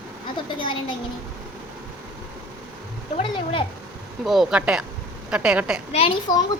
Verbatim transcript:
ആ തൊട്ടൊക്കെ വരണ്ട ഇങ്ങനെ ഇവിടെ ഇവിടെ ഓ കട്ടയാ കട്ടയാ കട്ടയാ വേണി ഫോൺ